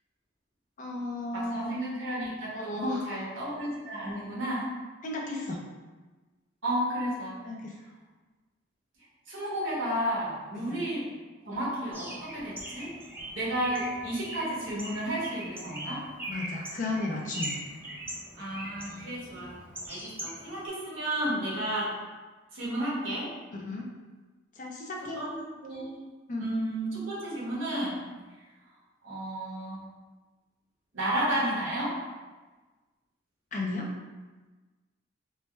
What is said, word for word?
막상 어, 생각하니까 어, 또 잘 떠오르지가 않는구나. 어, 그래서 생각했어. 스무고개가 룰이 정확히 어떻게 됐지? 내가 스무 가지 질문을 할 수 있는 건가? 맞아. 그 안에 맞추면 돼. 아, 그래, 좋아. 알겠어. 생각했으면 내가 질문할게. 응, 응. 자, 첫 시작해. 번째, 응. 음, 첫 번째 질문은, 어, 날아다니나요? 아니요?